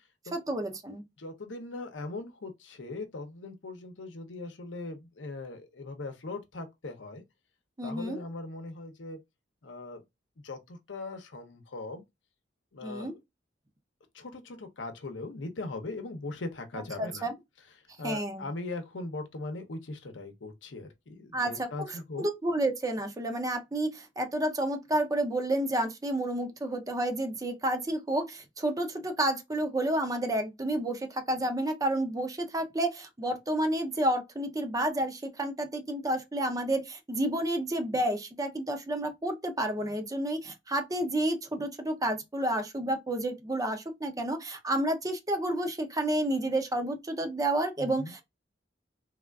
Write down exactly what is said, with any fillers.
তো সত্য বলেছেন। যতদিন না এমন হচ্ছে, ততদিন পর্যন্ত যদি আসলে অ্যা এভাবে অ্যাফ্লোট থাকতে হয়, হু, হু, তাহলে আমার মনে হয় যে আ যতটা সম্ভব আ হুম। ছোট, ছোট কাজ হলেও নিতে হবে এবং বসে থাকা আচ্ছা, যাবে না। আচ্ছা। আ হ্যাঁ। আমি এখন বর্তমানে ওই চেষ্টাটাই করছি আরকি। যে আচ্ছা, খুব কাজই হোক সুন্দর বলেছেন আসলে। মানে আপনি এতটা চমৎকার করে বললেন যে আসলেই মনোমুগ্ধ হতে হয় যে, যে কাজই হোক ছোট, ছোট কাজগুলো হলেও আমাদের একদমই বসে থাকা যাবে না। কারণ বসে থাকলে বর্তমানের যে অর্থনীতির বাজার সেখানটাতে কিন্তু আসলে আমাদের জীবনের যে ব্যয় সেটা কিন্তু আসলে আমরা করতে পারব না। এজন্যই হাতে যেই ছোট, ছোট কাজগুলো আসুক বা প্রজেক্ট গুলো আসুক না কেন, আমরা চেষ্টা করব সেখানে নিজেদের সর্বোচ্চতা দেওয়ার হু, এবং হু।